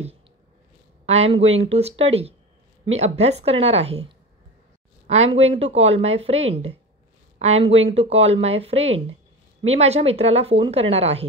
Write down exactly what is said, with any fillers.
I am going to study. मी अभ्यास करणार आहे. I am going to call my friend. I am going to call my friend. मी माझ्या मित्राला phone करणार आहे.